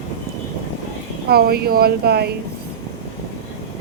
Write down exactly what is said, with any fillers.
How are you all guys?